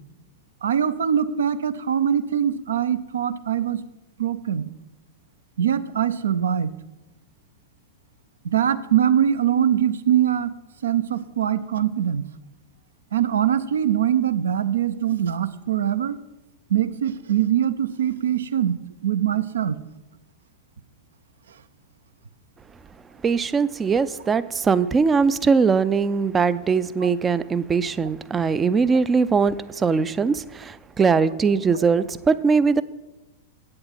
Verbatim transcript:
I often look back at how many things I thought I was broken, yet I survived. That memory alone gives me a sense of quiet confidence. And honestly, knowing that bad days don't last forever makes it easier to stay patient with myself. Patience, yes, that's something I'm still learning. Bad days make an impatient. I immediately want solutions, clarity, results, but maybe the